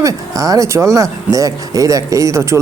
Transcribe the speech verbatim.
আরে চল না, দেখ এই দেখ এই তো চল